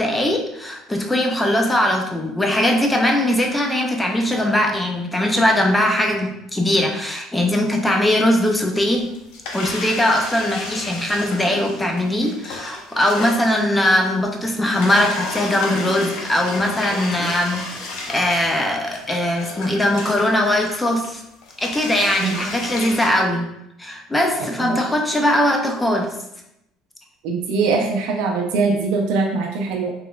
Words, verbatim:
دقايق بتكوني مخلصه على طول. والحاجات دي كمان ميزتها ان هي ما بتتعملش جنبها، يعني ما بتتعملش بقى جنبها حاجه كبيره. يعني انت ممكن تعملي رز وسوتيه، والسوتيه ده اصلا ما فيش يعني خمس دقايق وبتعمليه، او مثلا بطاطس محمره تحطيها جنب الرز، او مثلا اسمه ايه ده مكرونه وايت صوص كده، يعني حاجات لذيذه قوي بس فما بتاخدش بقى وقت خالص. انتي ايه اخر حاجه عملتيها جديده وطلعت معاكي حلوه؟